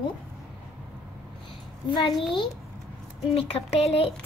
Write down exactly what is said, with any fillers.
ואני מקפלת